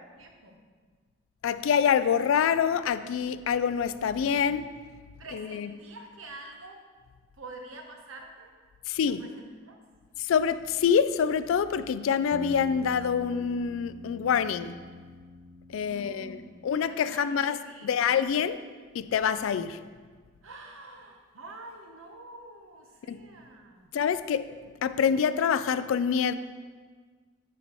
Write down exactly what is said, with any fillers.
Aquí hay algo raro, aquí algo no está bien. ¿Presentías eh, que algo podría pasar? Sí, sobre, sí, sobre todo porque ya me habían dado un, un warning. Eh, una queja más de alguien y te vas a ir. Ay, no, o sea. ¿Sabes qué? Aprendí a trabajar con miedo.